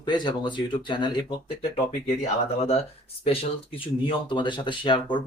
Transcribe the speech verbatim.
Page এবং হচ্ছে YouTube channel, এই প্রত্যেকটা টপিকেরই আলাদা আলাদা স্পেশাল কিছু নিয়ম তোমাদের সাথে শেয়ার করব।